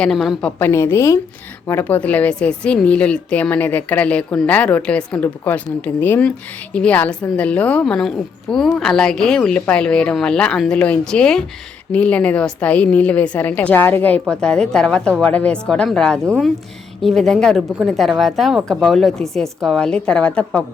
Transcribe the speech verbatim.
కానీ మనం పప్పు అనేది వడపోతులో వేసేసి నీళ్ళు తేమ అనేది ఎక్కడ లేకుండా రోట్లో వేసుకొని రుబ్బుకోవాల్సి ఉంటుంది. ఇవి అలసందల్లో మనం ఉప్పు అలాగే ఉల్లిపాయలు వేయడం వల్ల అందులోంచి నీళ్ళు అనేది వస్తాయి. నీళ్ళు వేసారంటే జారుగా అయిపోతుంది, తర్వాత వడ వేసుకోవడం రాదు. ఈ విధంగా రుబ్బుకున్న తర్వాత ఒక బౌల్లో తీసేసుకోవాలి. తర్వాత పప్పు